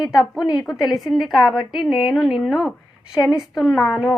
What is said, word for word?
నీ తప్పు నీకు తెలిసింది కాబట్టి నేను నిన్ను క్షమిస్తున్నాను.